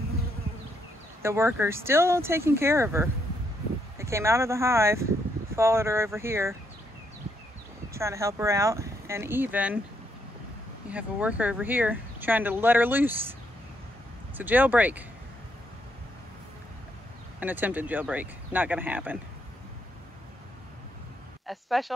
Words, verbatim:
The worker's still taking care of her. They came out of the hive, followed her over here, trying to help her out. And even you have a worker over here trying to let her loose. It's a jailbreak. An attempted jailbreak. Not gonna happen. A special